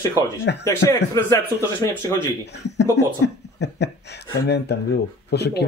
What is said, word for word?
przychodzić. Jak się ekspres zepsuł, to żeśmy nie przychodzili. Bo po co? Pamiętam, był. Poszukiwałem.